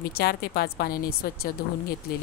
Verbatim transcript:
मी चार ते पाच पाण्याने स्वच्छ धुवून घेतलेली